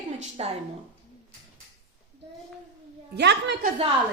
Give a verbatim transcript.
Як ми читаємо? Як ми казали?